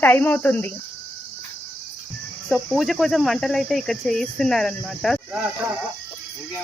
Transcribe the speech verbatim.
Time అవుతుంది. So పూజ కోసం వంటలు అయితే ఇక్కడ చేయిస్తున్నారనమాట.